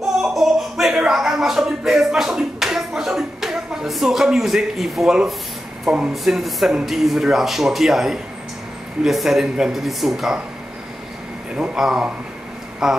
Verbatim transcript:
Oh, oh, wait, wait, I can mash up the place, mash up the place, mash up the place, mash up the place. Soca music evolved from since the seventies with Ras Shorty I, who they said invented the soca. You know, um,